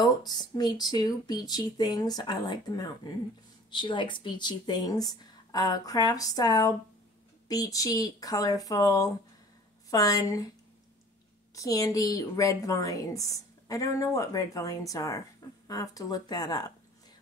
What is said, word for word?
Oats, me too. Beachy things. I like the mountain. She likes beachy things. Uh, craft style, beachy, colorful, fun, candy, red vines. I don't know what red vines are. I'll have to look that up.